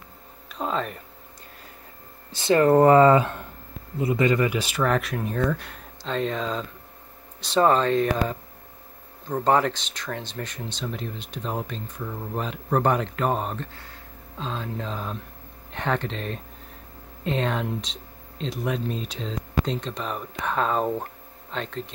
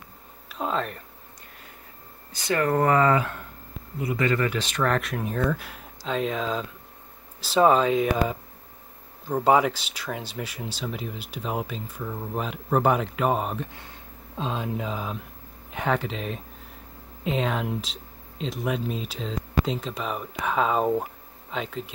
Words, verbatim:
Hi. So, uh, a little bit of a distraction here. I uh, saw a uh, robotics transmission somebody was developing for a robot robotic dog on uh, Hackaday, and it led me to think about how I could get